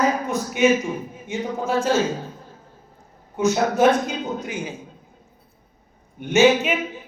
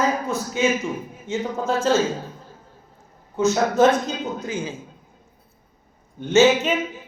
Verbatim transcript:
है कुशकेतु, ये तो पता चलेगा, कुशध्वज की पुत्री है, लेकिन